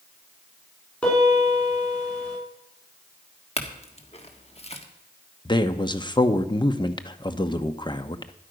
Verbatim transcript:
There was a forward movement of the little crowd.